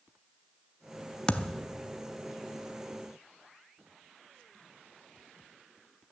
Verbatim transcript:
(no speech)